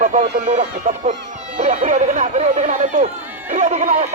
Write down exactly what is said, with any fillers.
Bapak Tendurah tetap pun. Beri beri ada kena, beri ada kena itu. Beri ada kena.